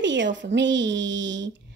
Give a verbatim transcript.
video for me.